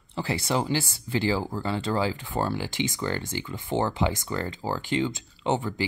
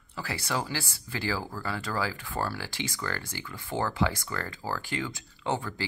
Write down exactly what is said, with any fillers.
Okay, so in this video we're going to derive the formula t squared is equal to four pi squared r cubed over big